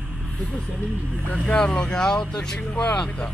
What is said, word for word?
Giancarlo che ha otto e cinquanta.